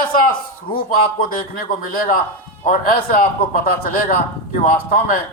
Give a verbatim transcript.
ऐसा रूप आपको देखने को मिलेगा और ऐसे आपको पता चलेगा कि वास्तव में